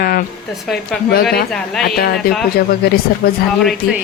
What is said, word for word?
तर स्वयंपाक वगैरे झाला, आता देवपूजा वगैरे सर्व झाली होती.